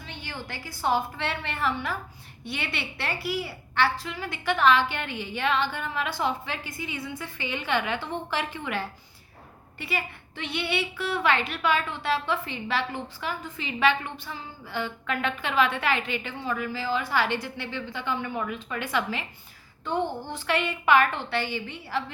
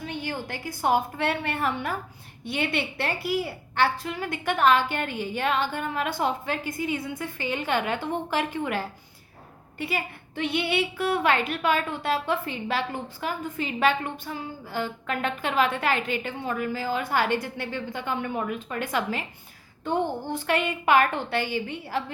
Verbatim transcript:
में ये होता है कि सॉफ्टवेयर में हम ना ये देखते हैं कि एक्चुअल में दिक्कत आ क्या रही है, या अगर हमारा सॉफ्टवेयर किसी रीज़न से फेल कर रहा है तो वो कर क्यों रहा है, ठीक है। तो ये एक वाइटल पार्ट होता है आपका फीडबैक लूप्स का। जो फीडबैक लूप्स हम कंडक्ट uh, करवाते थे आइटरेटिव मॉडल में और सारे जितने भी अभी तक हमने मॉडल्स पढ़े सब में, तो उसका ही एक पार्ट होता है ये भी। अब